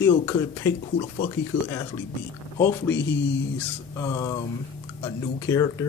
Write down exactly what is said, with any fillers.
still couldn't pick who the fuck he could actually be. Hopefully he's um, a new character.